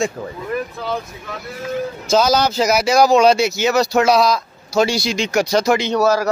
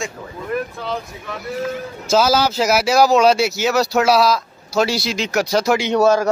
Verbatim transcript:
चाल आप शिकायत का बोला देखिए बस थोड़ा थोड़ी सी दिक्कत से थोड़ी सी वार